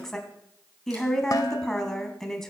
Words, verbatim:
He hurried out of the parlour and into